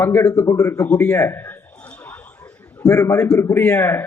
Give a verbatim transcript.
பங்கெடுத்துக் கொண்டிருக்கக்கூடிய பெரும் மதிப்பிற்குரிய